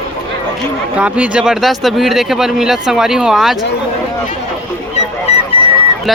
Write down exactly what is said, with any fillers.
काफ़ी ज़बरदस्त भीड़ देखे पर मिलत संगवारी हो आज